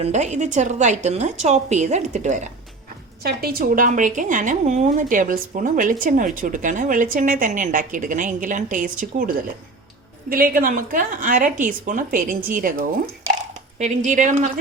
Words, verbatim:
ഇത് ചെറുതായിട്ടൊന്ന് ചോപ്പ് ചെയ്ത് എടുത്തിട്ട് വരാം. ചട്ടി ചൂടാകുമ്പോഴേക്കും ഞാൻ മൂന്ന് ടേബിൾ സ്പൂൺ വെളിച്ചെണ്ണ ഒഴിച്ചു കൊടുക്കുകയാണ്. വെളിച്ചെണ്ണ തന്നെ ഉണ്ടാക്കിയെടുക്കണം, എങ്കിലാണ് ടേസ്റ്റ് കൂടുതൽ. ഇതിലേക്ക് നമുക്ക് അര ടീസ്പൂണ് പെരിഞ്ജീരകവും, പെരിഞ്ജീരകം എന്ന് പറഞ്ഞാൽ